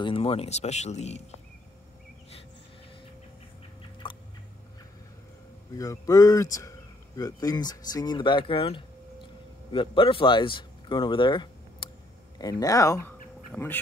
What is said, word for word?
in the morning, especially. We got birds, we got things singing in the background, we got butterflies growing over there, and now I'm gonna show